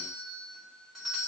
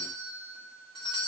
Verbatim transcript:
(no speech)